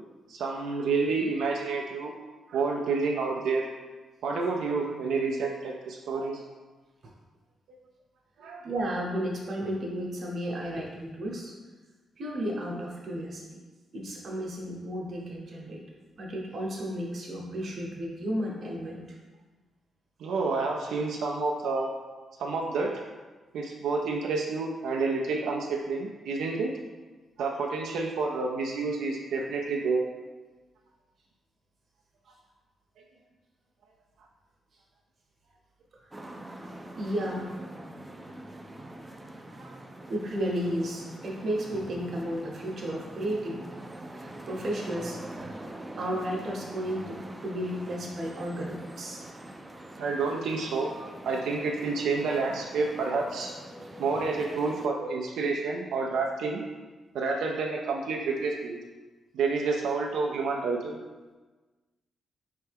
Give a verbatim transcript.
some really imaginative world building out there. What about you? Any recent tech discoveries? No, I have seen some of the some of that. It's both impressive and a little unsettling, isn't it? The potential for uh, misuse is definitely there. I don't think so. I think it will change the landscape, perhaps more as a tool for inspiration or drafting rather than a complete replacement. There is a soul to human writing.